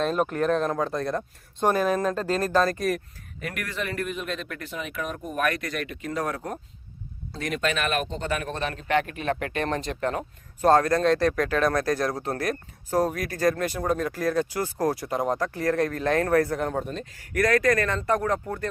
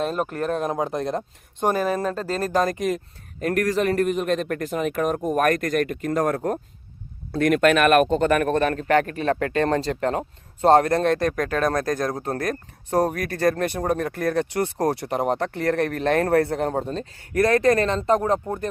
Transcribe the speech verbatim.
లైన్లో క్లియర్గా కనబడుతుంది కదా. సో నేను ఏంటంటే దేనికి దానికి ఇండివిజువల్ ఇండివిజువల్గా అయితే పెట్టిస్తున్నాను. ఇక్కడ వరకు వాయితేజ్ ఇటు కింద వరకు దీనిపైన అలా ఒక్కొక్క దానికి ఒక దానికి ప్యాకెట్లు ఇలా పెట్టేయమని చెప్పాను. సో ఆ విధంగా అయితే పెట్టడం అయితే జరుగుతుంది. సో వీటి జర్మినేషన్ కూడా మీరు క్లియర్గా చూసుకోవచ్చు. తర్వాత క్లియర్గా ఇవి లైన్ వైజ్గా కనబడుతుంది. ఇదైతే నేనంతా కూడా పూర్తి